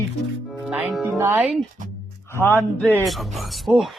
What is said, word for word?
ninety-nine, hundred. Oh.